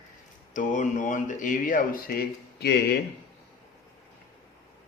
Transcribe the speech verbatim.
તો નોંધ એવી આવશે કે